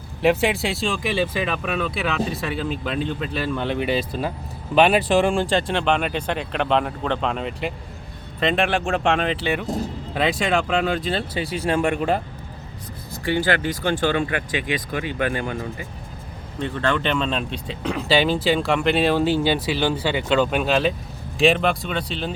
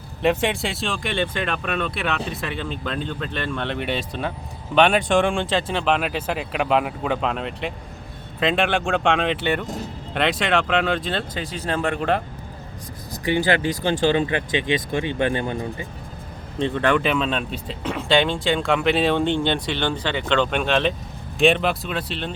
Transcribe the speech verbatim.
Left side సెసి okay, left side apron okay. రాత్రి సరిగా మీకు బండి చూపెట్టలేదని మళ్ళీ వీడియో వేస్తున్నా. బానెట్ షోరూమ్ నుంచి వచ్చిన బానెటే సార్, ఎక్కడ బానెట్ కూడా పానవెట్లే, ఫెండర్లకు కూడా పానవెట్టలేరు. Right side apron original, సెసిస్ number కూడా స్క్రీన్ షాట్ తీసుకొని షోరూమ్ ట్రక్ చెక్ చేసుకోరు. ఇబ్బంది ఏమన్నా ఉంటే, మీకు డౌట్ ఏమన్నా అనిపిస్తే. టైమింగ్ చైన్ కంపెనీదే ఉంది, ఇంజన్ సిల్ ఉంది సార్, ఎక్కడ ఓపెన్ కాలే. గేర్ బాక్స్ కూడా సిల్ ఉంది.